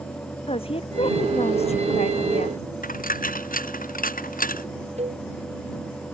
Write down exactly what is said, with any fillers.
Passiert Neues zu bewerten werden.